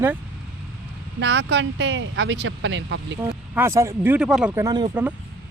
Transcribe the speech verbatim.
నాకంటే అవి చెప్ప నేను పబ్లిక్. సరే బ్యూటీ పార్లర్కి పోయినా నువ్వు ఎప్పుడన్నా?